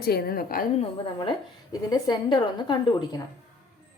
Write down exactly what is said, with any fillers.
ചെയ്യുന്നത് നോക്കാം. അതിന് മുമ്പ് നമ്മൾ ഇതിൻ്റെ സെൻറ്റർ ഒന്ന് കണ്ടുപിടിക്കണം.